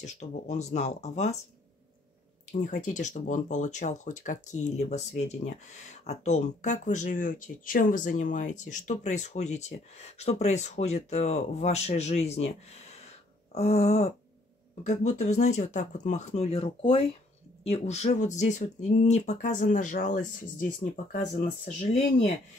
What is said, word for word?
чтобы он знал о вас, не хотите, чтобы он получал хоть какие-либо сведения о том, как вы живете, чем вы занимаетесь, что происходит, что происходит в вашей жизни. Как будто, вы знаете, вот так вот махнули рукой, и уже вот здесь вот не показана жалость, здесь не показано сожаление,